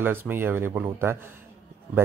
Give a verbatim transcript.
Colours में ये available होता है।